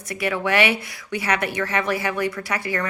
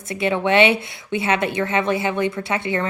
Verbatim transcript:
to get away. We have that you're heavily, heavily protected here.